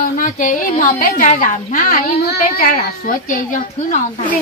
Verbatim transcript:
nó chỉ mà bé trai làm ha, nó bé trai là sửa chơi cho thứ non thôi.